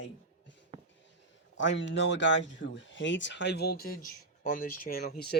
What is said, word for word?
I'm Noah Guy, who hates high voltage on this channel. He said